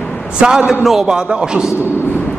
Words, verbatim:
সাদ ইবনে ওবাদা অসুস্থ,